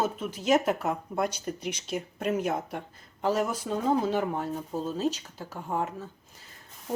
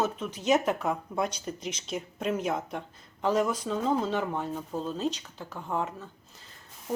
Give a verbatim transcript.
От тут є така, бачите, трішки прим'ята, але в основному нормальна полуничка, така гарна.